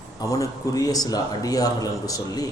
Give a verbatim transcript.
அவனுக்குரிய சில அடியார்கள் என்று சொல்லி